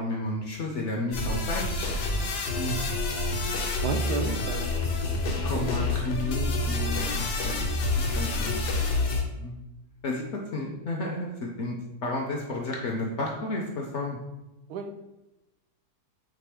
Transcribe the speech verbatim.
énormément de choses et la mise en page. Ouais, c'est vrai. Comment attribuer. Vas-y, continue. C'était une petite parenthèse pour dire que notre parcours il se ressemble. Oui.